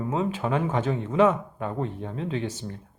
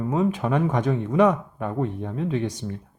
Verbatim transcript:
은 전환 과정이구나 라고 이해하면 되겠습니다.